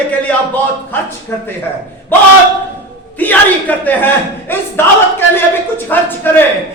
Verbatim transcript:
के लिए आप बहुत खर्च करते हैं, बहुत तैयारी करते हैं, इस दावत के लिए भी कुछ खर्च करें।